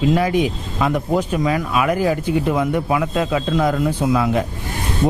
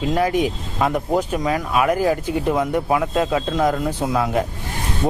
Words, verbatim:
பின்னாடி அந்த போஸ்ட்மேன் அலறி அடிச்சுக்கிட்டு வந்து பணத்தை கட்டுனாருன்னு சொன்னாங்க.